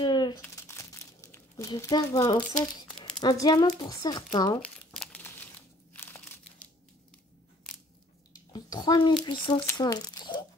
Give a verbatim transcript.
Je, je vais perdre un, un diamant pour certains. trois mille puissance cinq.